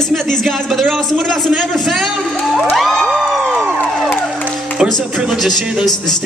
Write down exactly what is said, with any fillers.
just met these guys, but they're awesome. What about some Ever Found? We're so privileged to share those.